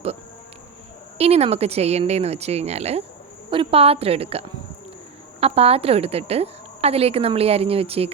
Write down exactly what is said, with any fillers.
ഉപ്പ്. ഇനി നമുക്ക് ചെയ്യേണ്ടതെന്ന് വെച്ച് കഴിഞ്ഞാൽ ഒരു പാത്രം എടുക്കാം. ആ പാത്രം എടുത്തിട്ട് അതിലേക്ക് നമ്മൾ ഈ അരിഞ്ഞു വെച്ചേക്കുന്ന